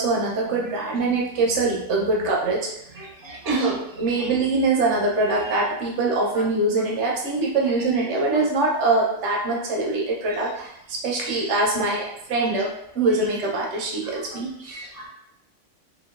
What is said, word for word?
So another good brand, and it gives a, a good coverage. Maybelline is another product that people often use in India. I've seen people use in India, but it's not a that much celebrated product, especially as my friend uh, who is a makeup artist, she tells me.